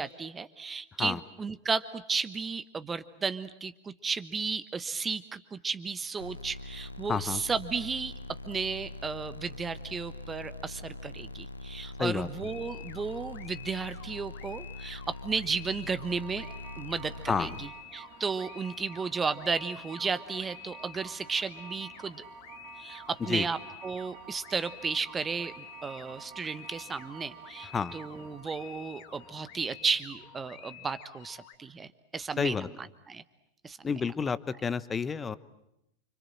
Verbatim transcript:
जाती है कि हाँ, उनका कुछ भी वर्तन की कुछ भी अ, सीख, कुछ भी सोच, वो हाँ, हाँ, सभी अपने अ, विद्यार्थियों पर असर करेगी सही और बात है। वो वो विद्यार्थियों को अपने जीवन गढ़ने में मदद हाँ, करेगी। तो उनकी वो जवाबदारी हो जाती है, तो अगर शिक्षक भी खुद अपने जी, आप को इस तरह पेश करे अ, स्टूडेंट के सामने, हाँ, तो वो अ, बहुत ही अच्छी अ अ, बात हो सकती है। ऐसा सही मेरा बात है। मानना है ऐसा नहीं, मेरा बिल्कुल आपका मानना है। कहना सही है और